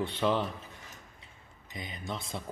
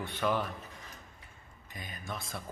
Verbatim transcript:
Só é, nossa